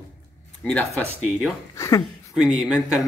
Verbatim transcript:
mi dà fastidio, quindi mentalmente